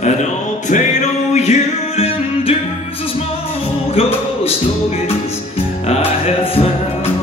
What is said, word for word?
I don't pay no union dues or small cold stogies I have found.